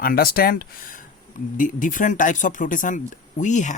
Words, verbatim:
understand the different types of flotation, we have